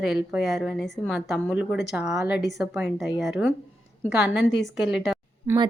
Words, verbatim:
వెళ్ళిపోయారు అనేసి మా తమ్ముళ్ళు కూడా చాలా డిసప్పాయింట్ అయ్యారు. ఇంకా అన్నం తీసుకెళ్ళేట మా